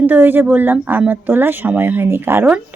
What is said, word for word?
কিন্তু ওই যে বললাম আমার তোলার সময় হয়নি, কারণ